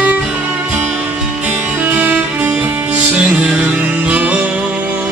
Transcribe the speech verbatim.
singing.